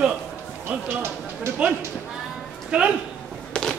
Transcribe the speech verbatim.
Mantap, ke depan. Sekarang.